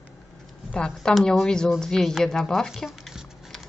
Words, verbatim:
Так, там я увидела две Е добавки.